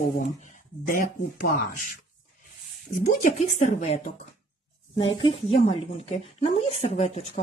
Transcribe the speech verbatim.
словом декупаж. З будь-яких серветок, на яких є малюнки. На моїх серветочках